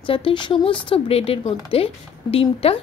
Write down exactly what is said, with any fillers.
যাতে সমস্ত ব্রেডের মধ্যে ডিমটা